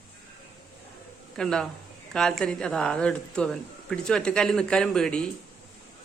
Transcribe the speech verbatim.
കണ്ടോ? കാലത്തനി അതാ അതെടുത്തു അവൻ. പിടിച്ചു ഒറ്റക്കാലിൽ നിൽക്കാനും പേടി.